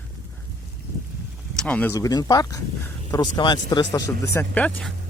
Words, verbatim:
А внизу Грін Парк, Трускавець триста шістдесят п'ять.